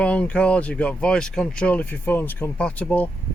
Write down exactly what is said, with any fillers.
phone calls, you've got voice control if your phone's compatible.